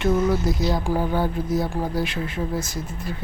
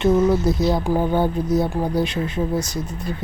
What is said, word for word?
সেগুলো দেখে আপনারা যদি আপনাদের শৈশবের স্মৃতি